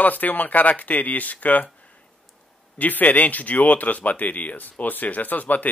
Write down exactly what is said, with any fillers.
elas têm uma característica diferente de outras baterias, ou seja, essas baterias